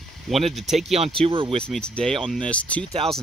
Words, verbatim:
Wanted to take you on tour with me today on this two thousand